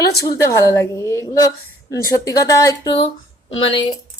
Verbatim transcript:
এগুলো ছুলতে ভালো লাগে, এগুলো সত্যি কথা একটু মানে